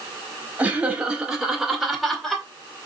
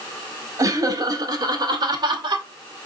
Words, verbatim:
(no speech)